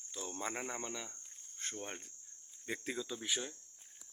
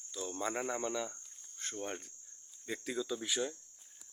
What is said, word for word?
তো মানা না মানা সবার ব্যক্তিগত বিষয়,